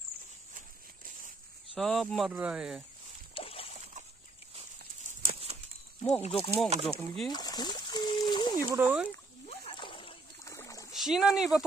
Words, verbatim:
सब मर रहे हैं। मोंग जोक मोंग जोक नी की नी बड़ोई शीना नी